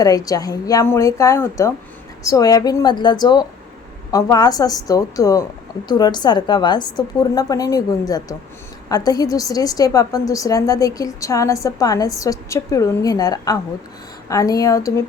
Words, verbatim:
करायची आहे। यामुळे काय होतं, सोयाबीनमधला जो वास असतो तो तुरटसारखा वास तो पूर्णपणे निघून जातो। आता ही दुसरी स्टेप आपण दुसऱ्यांदा देखील छान असं पाण्यात स्वच्छ पिळून घेणार आहोत आणि तुम्ही